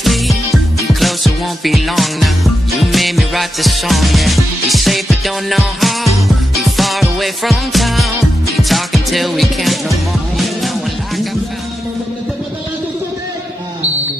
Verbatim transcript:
We close, it won't be long now. You made me write this song, yeah. We safe but don't know how. We far away from town. We talk until we can't no more.